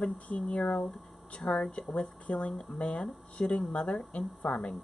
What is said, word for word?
seventeen-year-old charged with killing man, shooting mother, and farming.